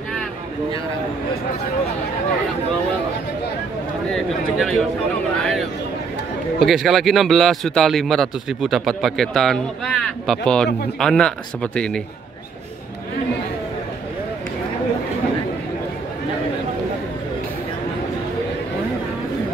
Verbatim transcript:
Oke, sekali lagi enam belas juta lima ratus ribu dapat paketan babon anak seperti ini.